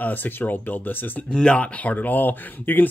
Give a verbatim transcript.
a six-year-old build this. It's not hard at all. You can